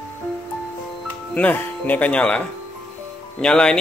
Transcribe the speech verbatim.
Nah, ini akan nyala. Nyala ini